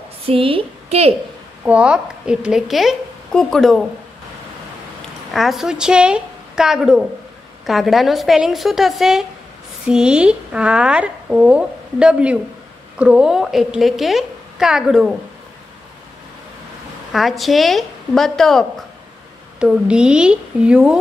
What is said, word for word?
C કે કોક એટલે કે કૂકડો. આ શું છે? કાગડો. કાગડાનો સ્પેલિંગ શું થશે? C R O W. Crow એટલે કે કાગડો. આ છે બતક, તો ડી યુ